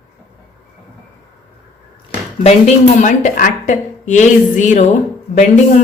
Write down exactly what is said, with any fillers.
Bending moment at A is zero. Bending moment